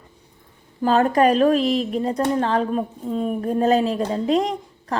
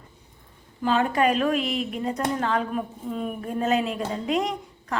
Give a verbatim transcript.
మామిడికాయలు ఈ గిన్నెతో నాలుగు గిన్నెలు అయినాయి కదండి.